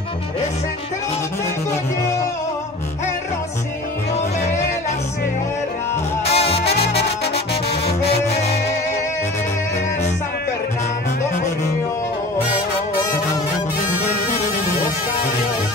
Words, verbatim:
Ese trote cogió el rocío de la sierra de San Fernando corrió. Los caballos